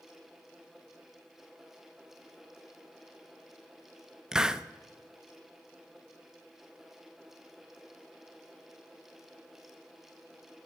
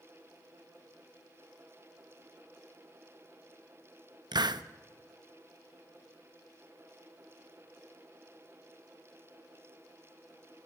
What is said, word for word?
(no speech)